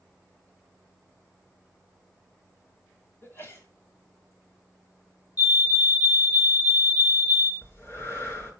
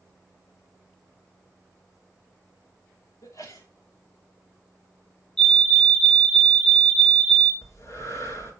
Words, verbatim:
(no speech)